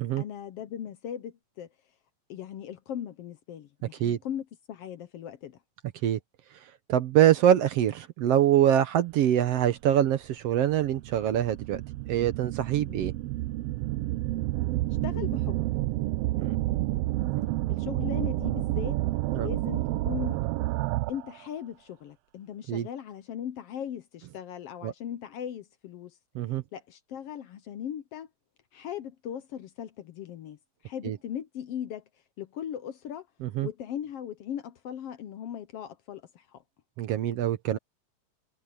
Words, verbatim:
اهم. أنا ده بمثابة يعني القمة بالنسبة لي، يعني أكيد. قمة السعادة في الوقت ده. أكيد. طب سؤال أخير، لو حد ي هيشتغل نفس الشغلانة اللي أنتِ شغّالاها دلوقتي، آآ تنصحيه بإيه؟ اشتغل بحُب. إمم. الشغلانة دي بالذات آه. لازم تكون أنت حابب شغلك، أنت مش أكيد. شغال علشان أنت عايز تشتغل أو لأ. عشان أنت عايز فلوس، اهم. لأ اشتغل عشان أنت حابب توصّل رسالتك دي للناس، حابب أكيد. تمِد إيدك لكل أسرة اهم. وتعينها وتعين أطفالها إن هم يطلعوا أطفال أصحّاء. جميل أوي الكلام